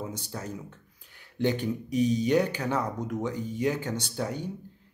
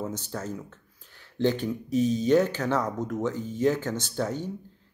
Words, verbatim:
ونستعينك. لكن إياك نعبد وإياك نستعين